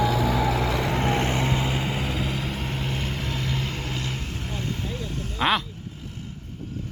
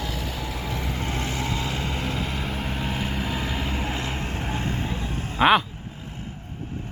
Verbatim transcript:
อ้าว